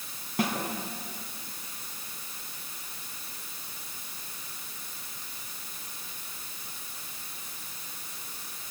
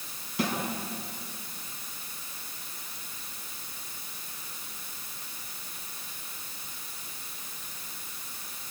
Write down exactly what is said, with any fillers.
(no speech)